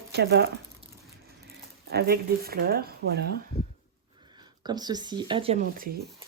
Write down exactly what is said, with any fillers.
cabas avec des fleurs, voilà, comme ceci, à diamanter.